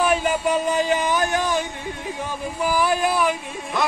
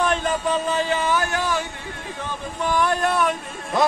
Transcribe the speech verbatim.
Ayla balla ya ya, ya ya.